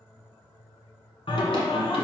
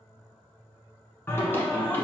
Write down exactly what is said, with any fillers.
(no speech)